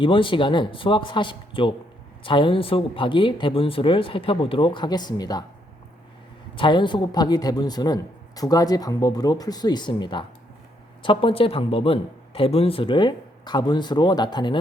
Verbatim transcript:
이번 시간은 수학 사십 쪽 자연수 곱하기 대분수를 살펴보도록 하겠습니다. 자연수 곱하기 대분수는 두 가지 방법으로 풀 수 있습니다. 첫 번째 방법은 대분수를 가분수로 나타내는